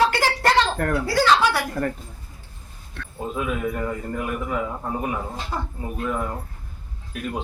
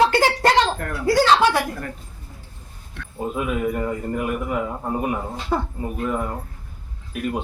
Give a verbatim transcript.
ఒకసారి ఇరవై నెలల క్రితం అనుకున్నాను నువ్వు ఇంటికి